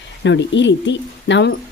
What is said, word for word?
ನೋಡಿ ಈ ರೀತಿ ನಾವು